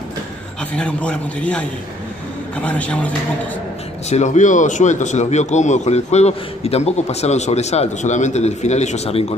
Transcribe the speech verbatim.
afinar un poco la puntería y capaz nos llevamos los tres puntos. Se los vio sueltos, se los vio cómodos con el juego y tampoco pasaron sobresaltos, solamente en el final ellos arrinconaron.